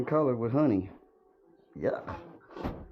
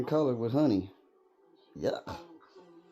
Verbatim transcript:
Color with honey. Yuck.